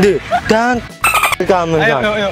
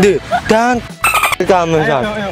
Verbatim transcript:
Được, đang. Cảm ơn.